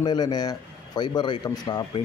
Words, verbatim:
ಮೇಲೇ ಫೈಬರ್ ಐಟಮ್ಸ್ನ